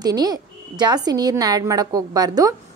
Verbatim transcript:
ಜಾಸ್ತಿ ನೀರನ್ನ ಆ್ಯಡ್ ಮಾಡೋಕ್ಕೆ ಹೋಗಬಾರ್ದು.